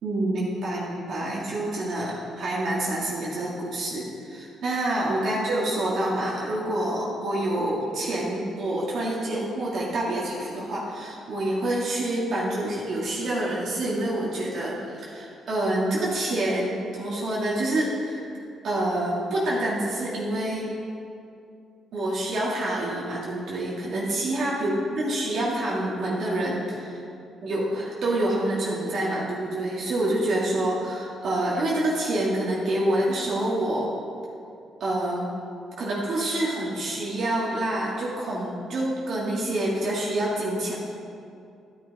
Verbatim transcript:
嗯，明白明白，就真的还蛮伤心的这个故事。那我刚刚就有说到嘛，如果我有钱，我突然间获得一大笔的财富的话，我也会去帮助有需要的人，是因为我觉得，呃，这个钱怎么说呢？就是呃，不单单只是因为我需要它而已嘛，对不对？可能其他比如更需要他们的人有都有他们的存在嘛，对不对？所以我就觉得说，呃，因为这个钱可能给我那个时候我呃可能不是很需要啦，就恐就跟那些比较需要金钱